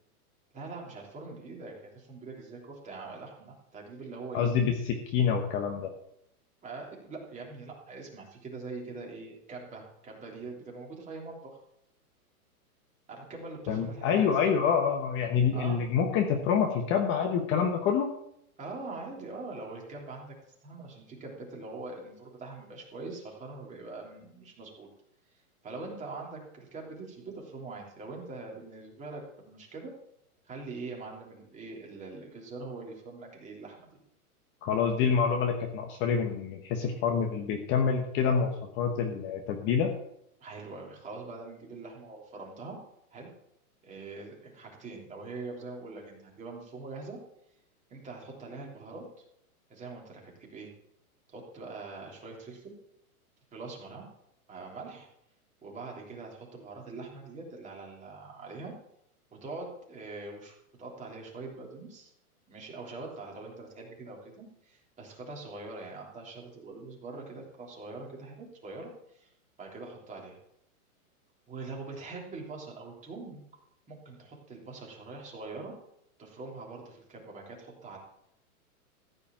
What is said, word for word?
لا لا مش هتفرم بايدك، هتفرم بايدك ازاي كفته يا لحمه؟ انت هتجيب اللي هو قصدي ايه. بالسكينة والكلام ده. ما لا يا ابني لا، اسمع، في كده زي كده ايه، كبه كبه دي بتبقى موجوده في اي مطبخ. عارف الكبه اللي بتفرم فاهم؟ الحاجات. ايوه ايوه اه اه، يعني اللي اه ممكن تفرمها في الكب عادي والكلام ده كله. اه عادي، اه لو الكب عندك تستحمل، عشان في كبات اللي هو الموتور بتاعها ما بيبقاش كويس، فالفرم بيبقى م- مش مظبوط. فلو انت عندك الكبه دي في البيت افرمه عادي. لو انت بالنسبه لك مش كده، خلي ايه يا معلم الايه ال- الجزار هو اللي يفرم لك الايه اللحمه دي. خلاص، دي المعلومة اللي كانت ناقصاني من من حيث الفرم بالبيت. كمل كده مواصفات التتبيلة. حلو قوي، خلاص بعد ما تجيب اللحمه وفرمتها. حلو. إيه حاجتين، لو هي زي ما بقول لك انت هتجيبها مفرومه جاهزه، انت هتحط عليها البهارات. زي ما قلت لك هتجيب ايه، تحط بقى شويه فلفل، فلفل اسمر ها، مع ملح. وبعد كده هتحط بهارات اللحمه ديت اللي على ال- عليها. وتقعد آه، وش- وتقطع عليها شويه بقدونس، ماشي، او شبت على لو انت بتحب كده او كده. بس قطع صغيره يعني، قطع الشبت والبقدونس بره كده في قطع صغيره كده، حتت صغيره. بعد كده حطها عليها. ولو بتحب البصل او الثوم، ممكن ممكن تحط البصل شرايح صغيره، تفرمها برضه في الكبه، وبعد كده تحطها عليه.